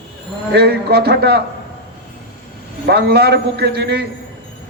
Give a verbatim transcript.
এই কথাটা বাংলার বুকে যিনি